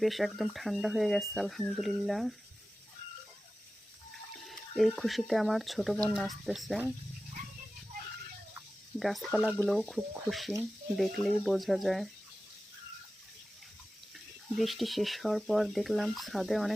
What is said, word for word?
বেশ একদম ঠান্ডা হয়ে গেছে আলহামদুলিল্লাহ। এই খুশিতে আমার ছোট বোন নাচতেছে। গাছপালাগুলোও খুব খুশি, দেখলেই বোঝা যায়। বৃষ্টি শেষ হওয়ার পর দেখলাম ছাদে অনেক